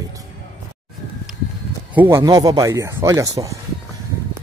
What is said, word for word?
Rua Nova Bahia, olha só.